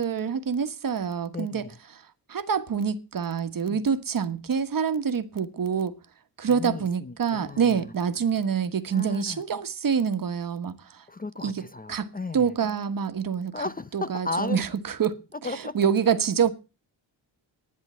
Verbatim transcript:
을 하긴 했어요. 근데 네네. 하다 보니까 이제 의도치 않게 사람들이 보고 그러다 반응이 보니까 네 있으니까. 나중에는 이게 굉장히 아. 신경 쓰이는 거예요. 막 그럴 것 이게 같아서요. 예. 각도가 막 이러면서 각도가 좀 아우. 이러고 뭐 여기가 지적